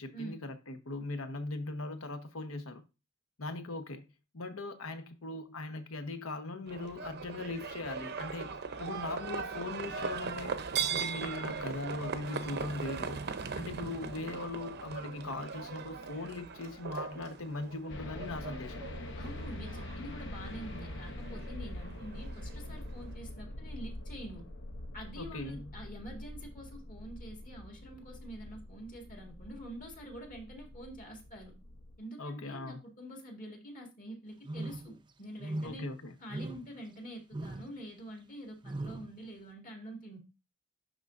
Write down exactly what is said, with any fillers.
చెప్పింది హ్మ్. కరెక్టే. ఇప్పుడు మీరు అన్నం తింటున్నారు, తర్వాత ఫోను చేశారు. దానికి ఓకే. బట్ ఆయనకిప్పుడు ఆయనకి అదే కాలంలో మీరు అర్జెంట్‌గా లిఫ్ట్ చేయాలి. అంటే ఇప్పుడు నార్మల్‌గా ఫోన్ యూజ్ చేయడము అంటే మీరు ఇలా కథలు అవి ఇవి చూడడం వేరు. అంటే ఇప్పుడు వేరే వాళ్ళు ఆహ్, మనకి కాల్ చేసినప్పుడు ఫోన్ లిఫ్ట్ చేసి మాట్లాడితే మంచిగుంటుందని నా సందేశం. అవును. మీరు చెప్పింది కూడా బానే ఉంది. కాకపోతే నేనంటుంది ఫస్ట్ సారి ఫోను చేసినప్పుడు నేను లిఫ్ట్ చేయను. అదే ఓకే. వాళ్ళు ఆ ఎమర్జెన్సీ కోసం ఫోను చేసి, అవసరం కోసం ఏదన్నా ఫోను చేశారనుకోండి, రెండోసారి గూడా వెంటనే ఫోను చేస్తారు. ఓకే. ఎందుకంటే ఆ! నా కుటుంబ సభ్యులకి, నా స్నేహితులకి తెలుసు. నేను వెంటనే ఓకే. ఓకే. ఖాళీ ఉంటే వెంటనే ఎత్తుతాను. లేదు అంటే ఏదో పనిలో ఉండి, లేదు అంటే అన్నం తింటూ